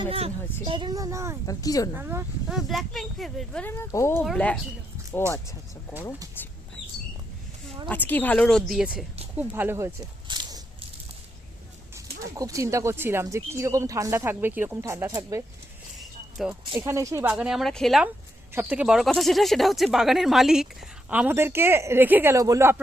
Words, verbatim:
Matching হয়েছে তাই জন্য নয়। তাহলে কি জন্য? আমার ব্ল্যাক পিঙ্ক ফেভারিট বলে আমার ও ব্ল্যাক ও আচ্ছা আচ্ছা গরম হচ্ছে আজকে ভালো রোদ দিয়েছে খুব ভালো হয়েছে। খুব চিন্তা করছিলাম যে কিরকম ঠান্ডা থাকবে কিরকম ঠান্ডা থাকবে তো এখানে এসেই বাগানে আমরা খেলাম। সব থেকে বড় কথা সেটা সেটা হচ্ছে বাগানের মালিক আমাদেরকে রেখে গেল বললো